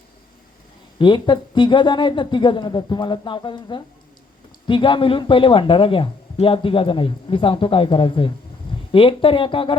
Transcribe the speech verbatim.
एक तर तिघ जण आहेत ना, तिघ जण आहेत. तुम्हाला नाव काय तुमचं? तिघा मिळून पहिले भंडारा घ्या. या तिघा जण आहे, मी सांगतो काय करायचंय. एक तर एका